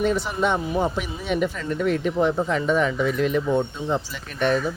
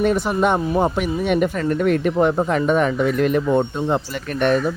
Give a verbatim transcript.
നിങ്ങളുടെ സ്വന്തം അമ്മ. അപ്പോൾ ഇന്ന് ഞാൻ എൻ്റെ ഫ്രണ്ടിൻ്റെ വീട്ടിൽ പോയപ്പോൾ കണ്ടതാണ് കേട്ടോ വലിയ വലിയ ബോട്ടും കപ്പലൊക്കെ ഉണ്ടായിരുന്നു.